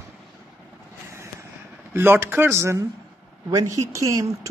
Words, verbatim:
Lord Curzon, when he came to